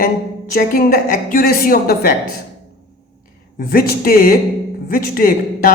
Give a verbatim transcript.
and checking the accuracy of the facts which take which take time